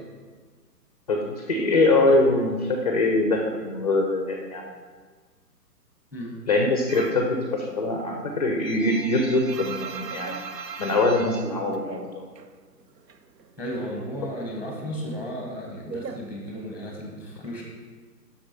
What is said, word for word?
طب في ايه قريب مش فاكر ايه دخل في الموضوع ده تاني يعني. لان السكريبتات دي بتبقى شغاله، انا فاكر ي- يوتيوب كان من يعني من اوائل الناس اللي عملوا الموضوع ده. ايوه، ما هو يعني معاه فلوس ومعاه يعني الناس اللي بيجيله من الاعلانات اللي بتدخل